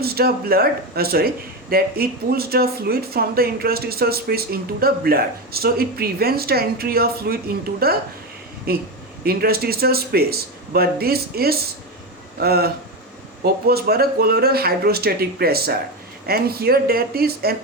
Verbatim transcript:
the blood uh, sorry that it pulls the fluid from the interstitial space into the blood. So it prevents the entry of fluid into the interstitial space, but this is uh, opposed by the colloidal hydrostatic pressure, and here that is an